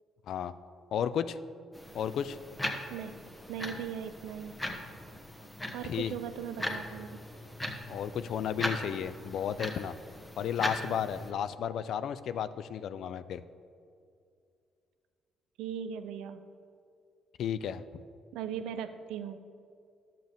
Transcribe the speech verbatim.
हाँ, और कुछ? और कुछ? नहीं नहीं भैया, इतना ही। और कुछ ठीक। होगा तो मैं बता दूँगी। और कुछ होना भी नहीं चाहिए, बहुत है इतना। और ये लास्ट बार है, लास्ट बार बचा रहा हूँ, इसके बाद कुछ नहीं करूँगा मैं फिर। ठीक है भैया। ठीक है। अभी मैं रखती हूँ।